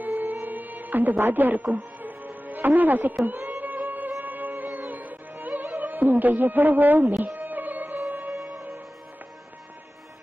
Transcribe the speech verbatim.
அந்த வாத்தியாருக்கும் அமாவாசைக்கும் நீங்க எவ்வளவோ மே